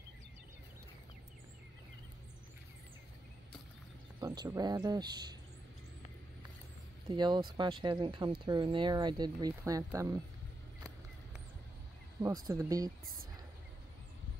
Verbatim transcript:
Bunch of radish. The yellow squash hasn't come through in there. I did replant them. Most of the beets.